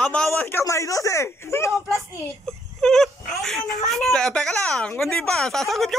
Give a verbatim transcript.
Abawal ka, Maidos eh. Hindi mo plus eh. Ay, na naman eh. Teka lang, kundi pa, sasagot ka.